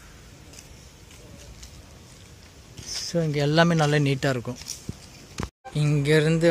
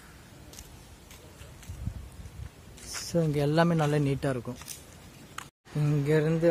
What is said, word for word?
So இங்கே எல்லாமே நல்லா நீட்டாக இருக்கும். இங்கேருந்து